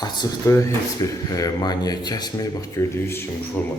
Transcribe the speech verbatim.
açıqdır, heç bir e, maneə kəsmir. Bax, gördüyünüz kimi forma